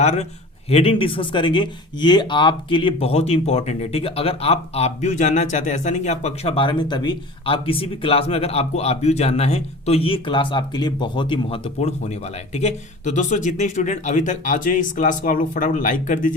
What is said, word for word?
Heading discuss करेंगे, ये आपके लिए बहुत ही इंपॉर्टेंट है, ठीक है। अगर आप ऑब्व्यू जानना चाहते हैं, ऐसा नहीं कि आप कक्षा बारह में तभी, आप किसी भी क्लास में अगर आपको ऑब्व्यू जानना है तो ये क्लास आपके लिए बहुत ही महत्वपूर्ण होने वाला है, ठीक है। तो दोस्तों जितने स्टूडेंट अभी तक आ जाए इस क्लास को आप लोग फटाफट लाइक कर दीजिए।